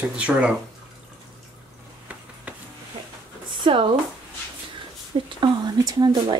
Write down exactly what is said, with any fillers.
Take the shirt out. Okay. So, oh, let me turn on the light.